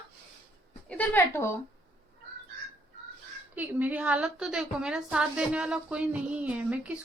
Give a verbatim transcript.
इधर बैठो। ठीक, मेरी हालत तो देखो, मेरा साथ देने वाला कोई नहीं है, मैं किस